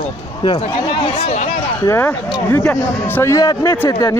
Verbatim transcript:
Yeah. So give him a good slap. Yeah. You get. So you admitted then.